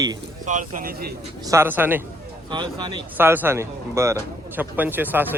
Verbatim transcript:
सालसाने सारसाने सालसाने सालसाने बरं छप्पनशे सहासष्ट